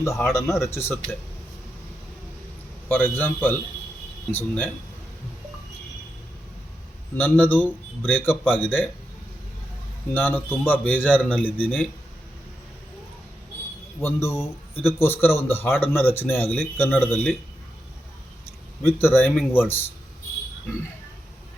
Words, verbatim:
ಒಂದು ಹಾಡನ್ನು ರಚಿಸುತ್ತೆ. For example, ಸುಮ್ಮನೆ ನನ್ನದು ಬ್ರೇಕಪ್ ಆಗಿದೆ, ನಾನು ತುಂಬ ಬೇಜಾರಿನಲ್ಲಿದ್ದೀನಿ, ಒಂದು ಇದಕ್ಕೋಸ್ಕರ ಒಂದು ಹಾಡನ್ನು ರಚನೆ ಆಗಲಿ ಕನ್ನಡದಲ್ಲಿ ವಿತ್ ರೈಮಿಂಗ್ ವರ್ಡ್ಸ್.